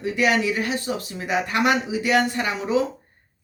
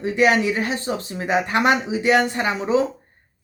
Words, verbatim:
위대한 일을 할 수 없습니다. 다만 위대한 사람으로